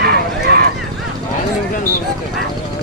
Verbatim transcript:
ఐదు నిమిషాలు